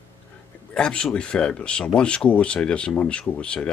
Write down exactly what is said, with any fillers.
Absolutely fabulous. So one school would say this and one school would say that.